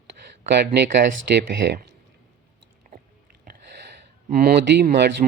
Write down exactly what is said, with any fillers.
करने का स्टेप है। मोदी मर्ज